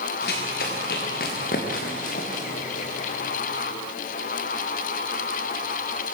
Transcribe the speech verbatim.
(no speech)